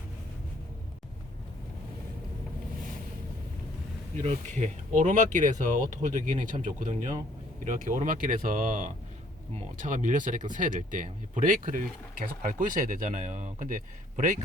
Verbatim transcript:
이렇게 오르막길에서 오토홀드 기능이 참 좋거든요. 이렇게 오르막길에서 뭐 차가 밀려서 이렇게 서야 될 때 브레이크를 계속 밟고 있어야 되잖아요. 근데 브레이크